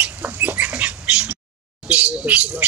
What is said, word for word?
(no speech)